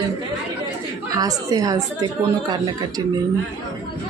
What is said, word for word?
হাসতে হাসতে, কোনো কান্নাকাটি নেই।